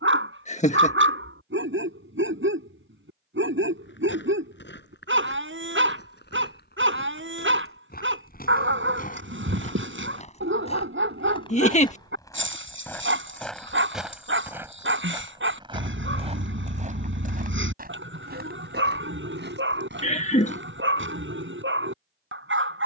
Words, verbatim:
(no speech)